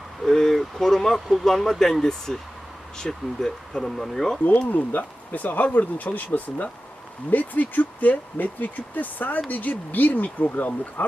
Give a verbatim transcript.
e, koruma kullanma dengesi şeklinde tanımlanıyor. Yoğunluğunda mesela Harvard'ın çalışmasında metreküpte metreküpte sadece bir mikrogramlık